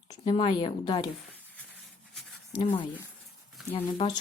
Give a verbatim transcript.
Тут немає ударів. Немає. Я не бачу